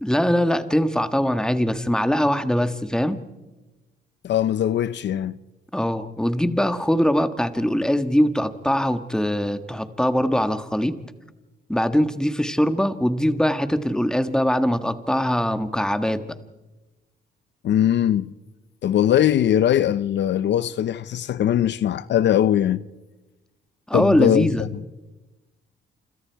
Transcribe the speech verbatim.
لا لا لا، تنفع طبعا عادي، بس معلقة واحدة بس، فاهم؟ اه ما زودش يعني. اه، وتجيب بقى الخضرة بقى بتاعت القلقاس دي وتقطعها وتحطها برضو على الخليط. بعدين تضيف الشوربة وتضيف بقى حتة القلقاس بقى بعد ما تقطعها مكعبات بقى. امم. طب والله رايقة ال- الوصفة دي، حاسسها كمان مش معقدة قوي يعني. اه، طب لذيذة.